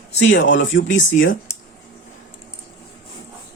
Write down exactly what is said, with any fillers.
See here, all of you, please see here.